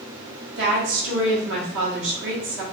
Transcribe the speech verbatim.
Dad's story of my father's great suffering